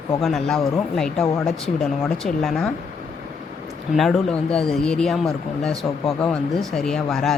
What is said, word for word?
புகை நல்லா வரும். லைட்டாக உடச்சி விடணும். உடச்சி இல்லைன்னா நடுவில் வந்து அது எரியாமல் இருக்கும்ல, ஸோ புகை வந்து சரியாக வராது.